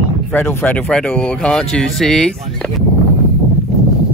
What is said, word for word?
Freddle, Freddle, Freddle, can't you see?